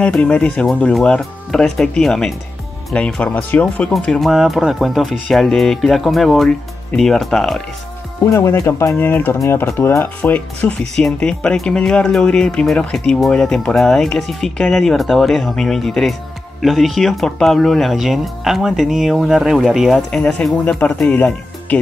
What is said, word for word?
el primer y segundo lugar respectivamente. La información fue confirmada por la cuenta oficial de la Conmebol Libertadores. Una buena campaña en el torneo de apertura fue suficiente para que Melgar logre el primer objetivo de la temporada y clasifica a la Libertadores dos mil veintitrés. Los dirigidos por Pablo Lavallén han mantenido una regularidad en la segunda parte del año,